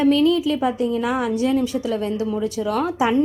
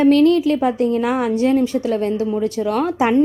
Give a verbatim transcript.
Mini idli பார்த்தீங்கன்னா அஞ்சே நிமிஷத்தில் வெந்து முடிச்சிடும். தண்ணி